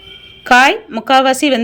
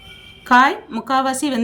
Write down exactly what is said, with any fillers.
காய் முக்கால்வாசி வந்து